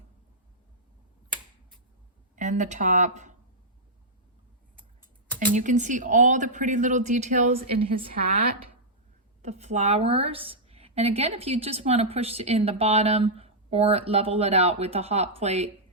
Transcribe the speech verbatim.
and the top. And you can see all the pretty little details in his hat, the flowers. And again, if you just want to push in the bottom or level it out with a hot plate,